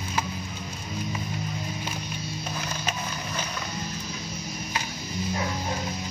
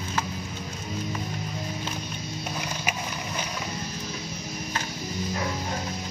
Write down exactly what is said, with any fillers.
(no speech)